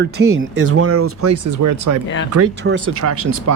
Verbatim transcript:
thirteen is one of those places where it's like yeah. great tourist attraction spot.